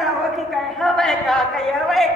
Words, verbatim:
Kaya, kaya, kaya, kaya,